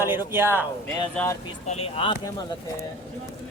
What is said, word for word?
રૂપિયા બે હજાર પિસ્તાલીસ. આંખ એમાં લખે